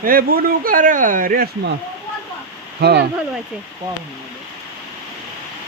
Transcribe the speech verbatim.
हे बुडू कर रेशमा. हा